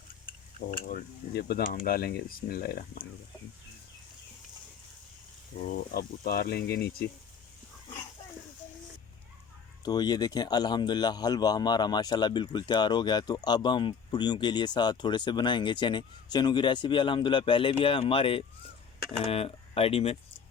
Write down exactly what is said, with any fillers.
और ये बादाम डालेंगे बिस्मिल्लाहिर्रहमानिर्रहीम। तो अब उतार लेंगे नीचे। तो ये देखें अल्हम्दुलिल्लाह हलवा हमारा माशाल्लाह बिल्कुल तैयार हो गया। तो अब हम पूरियों के लिए साथ थोड़े से बनाएंगे चने। चनों की रेसिपी अल्हम्दुलिल्लाह पहले भी है हमारे आईडी में,